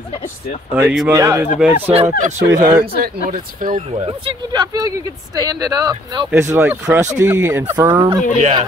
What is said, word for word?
Stiff. Are you monitoring yeah. the bedside, sweetheart? It and what it's filled with. I feel like you could stand it up. Nope. Is it like crusty and firm? Yeah.